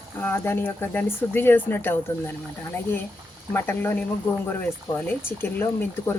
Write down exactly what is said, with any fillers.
దాని యొక్క దాన్ని శుద్ధి చేసినట్టు అవుతుంది అనమాట. అలాగే మటన్లోనేమో గోంగూర వేసుకోవాలి, చికెన్లో మెంతికూర